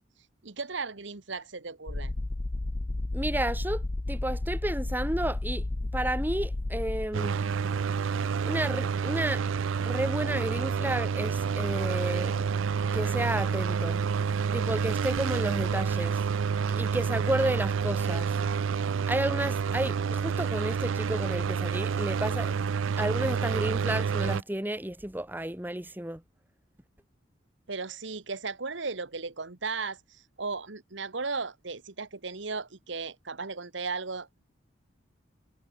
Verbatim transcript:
¿Y qué otra green flag se te ocurre? Mira, yo tipo estoy pensando y para mí eh, una, una re buena green flag es eh, que sea atento, tipo que esté como en los detalles y que se acuerde de las cosas. Hay algunas, hay justo con este chico con el que salí, me pasa, algunas de estas green flags no las tiene y es tipo, ay, malísimo. Pero sí, que se acuerde de lo que le contás. O mm, me acuerdo de citas que he tenido y que capaz le conté algo